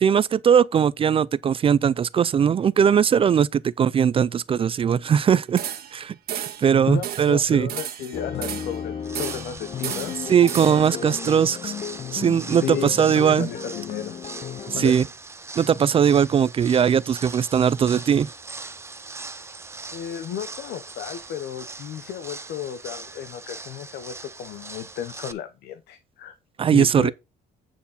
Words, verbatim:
Sí, más que todo, como que ya no te confían tantas cosas, ¿no? Aunque de mesero no es que te confían tantas cosas igual. Pero, No, pero no, pero sí. no es que hablan sobre, sobre más de ti, ¿no? Sí, como más castrosos. Sí, ¿no te ha Sí, pasado solo quieren igual? manejar dinero. ¿Mande? Sí. ¿No te ha pasado igual como que ya, ya tus jefes están hartos de ti? Eh, no como tal, pero sí se ha vuelto, o sea, en ocasiones se ha vuelto como muy tenso el ambiente. Ay, Y es horrible.